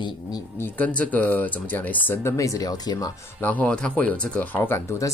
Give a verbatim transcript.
你你你跟这个怎么讲呢？神的妹子聊天嘛，然后他会有这个好感度，但是